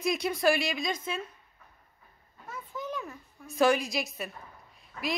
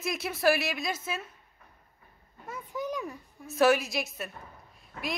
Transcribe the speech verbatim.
İlkim söyleyebilirsin. Ben söylemezsem. Söyleyeceksin. Bir